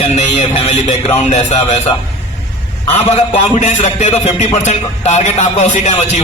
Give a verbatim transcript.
नहीं है, family background ऐसा वैसा, आप अगर कॉन्फिडेंस रखते हैं तो फिफ्टी परसेंट टारगेट आपका उसी टाइम अचीव